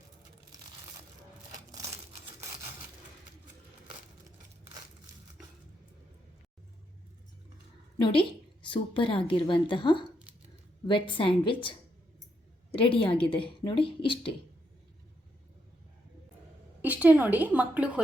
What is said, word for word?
ನೋಡಿ, ಸೂಪರ್ ಆಗಿರುವಂತಹ vet sandwich ರೆಡಿಯಾಗಿದೆ. ನೋಡಿ, ಇಷ್ಟೇ ಇಷ್ಟೇ ನೋಡಿ, ಮಕ್ಕಳು